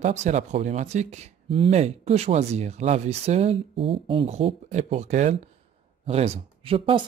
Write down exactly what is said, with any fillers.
c'est la problématique, mais que choisir, la vie seule ou en groupe et pour quelle raison? Je passe